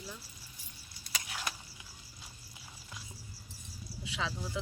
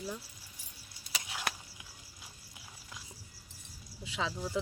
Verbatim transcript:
স্বাদ মতো